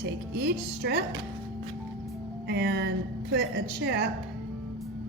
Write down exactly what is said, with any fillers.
Take each strip and put a chip